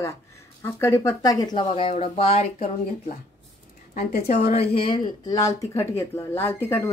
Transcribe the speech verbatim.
बघा हा कढीपत्ता घेतला बघा, एवढा बारीक करून घेतला आणि त्याच्यावर हे लाल तिखट घेतलं. लाल तिखट